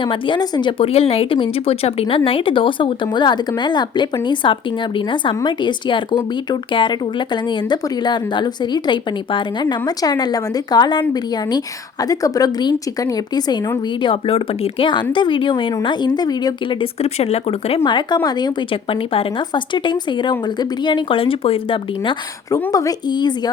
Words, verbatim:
மத்தியானம் செஞ்ச பொரியல் நைட்டு மிஞ்சி போச்சு அப்படின்னா நைட்டு தோசை ஊற்றும் போது அதுக்கு மேலே அப்ளை பண்ணி சாப்பிட்டீங்க அப்படின்னா செம்ம டேஸ்டியாக இருக்கும். பீட்ரூட், கேரட், உருளைக்கிழங்கு எந்த பொரியலாக இருந்தாலும் சரி ட்ரை பண்ணி பாருங்கள். நம்ம சேனலில் வந்து காளான் பிரியாணி, அதுக்கப்புறம் க்ரீன் சிக்கன் எப்படி செய்யணும்னு வீடியோ அப்லோட் பண்ணியிருக்கேன். அந்த வீடியோ வேணும்னா இந்த வீடியோ கீழே டிஸ்கிரிப்ஷனில் கொடுக்குறேன், மறக்காமல் அதையும் போய் செக் பண்ணி பாருங்கள். ஃபஸ்ட்டு டைம் செய்கிறவங்களுக்கு பிரியாணி குழஞ்சு போயிடுது அப்படின்னா ரொம்பவே ஈஸியாக